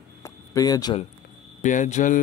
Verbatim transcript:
पेयजल पेयजल